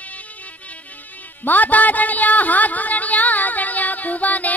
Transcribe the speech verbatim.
माता जणिया हाथ जणिया जणिया कुबा ने